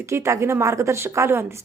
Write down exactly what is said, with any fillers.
కి తగిన మార్గదర్శకాలు అందిస్తుంది.